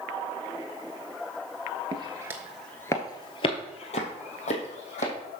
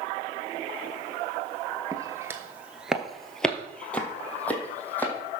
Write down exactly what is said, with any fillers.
(no speech)